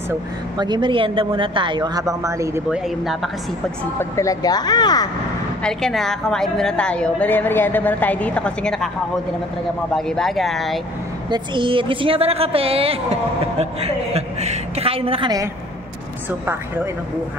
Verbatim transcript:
So, mag-merienda muna tayo habang mga ladyboy ay napakasipag-sipag talaga. Halika na, kumain muna tayo. Merienda muna tayo dito kasi nga nakaka-hold din naman talaga mga bagay-bagay. Let's eat. Gusto niyo ba ng kape? Kakain muna kami. So, pakilaw in ang buhay.